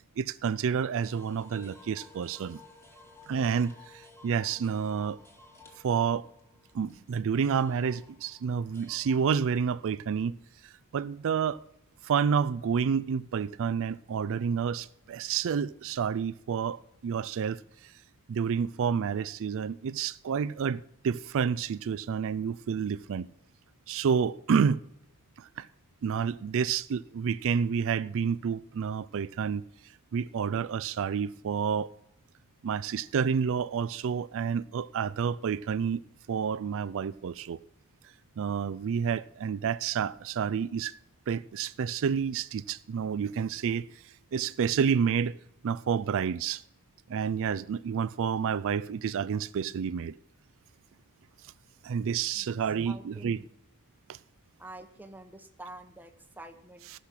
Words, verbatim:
It's considered as one of the luckiest person. And yes, no, for mm, during our marriage, no, she was wearing a paithani, but the fun of going in Python and ordering a special sari for yourself during for marriage season, it's quite a different situation and you feel different. So now this weekend we had been to uh, Python. We ordered a sari for my sister-in-law also and a other Paithani for my wife also. Uh, we had and that sa- sari is pre- specially stitched. No, you can say it's specially made now for brides. And yes, even for my wife, it is again specially made. And this sari, I can re- I can understand the excitement